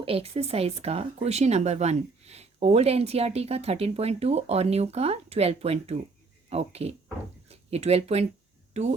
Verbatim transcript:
Exercise का question number one, old NCERT का thirteen point two और न्यू का ट्वेल्व पॉइंट टू। ओके, ये ट्वेल्व पॉइंट टू